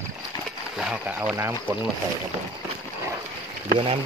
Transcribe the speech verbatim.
แล้วเราก็เอาน้ำฝนมาใส่ครับผมเดี๋ยวน้ำ